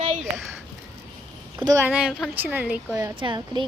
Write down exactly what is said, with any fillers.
구독 안 하면 펀치 날릴 거예요. 자, 그리고